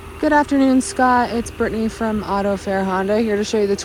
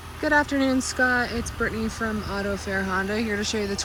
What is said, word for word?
Good afternoon, Scott. It's Brittany from Auto Fair Honda here to show you the